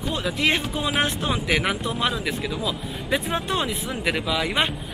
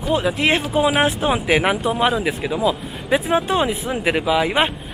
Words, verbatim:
ティーエフ コーナーストーンって何棟もあるんですけども、別の棟に住んでる場合は